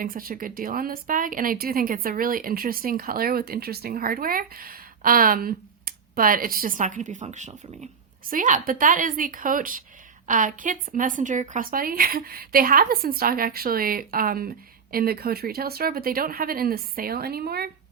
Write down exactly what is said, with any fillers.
such a good deal on this bag, and I do think it's a really interesting color with interesting hardware, um, but it's just not going to be functional for me. So yeah, but that is the Coach uh, Kits Messenger Crossbody. They have this in stock actually um, in the Coach retail store, but they don't have it in the sale anymore.